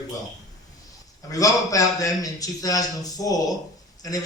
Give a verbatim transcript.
well. And we wrote about them in two thousand four, and it